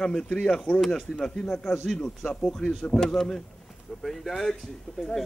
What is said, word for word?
Είχαμε τρία χρόνια στην Αθήνα καζίνο, τις απόκριες παίζαμε. Το πενήντα έξι.